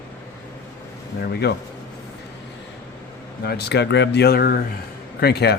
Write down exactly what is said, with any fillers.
There we go. Now I just got to grab the other crank half.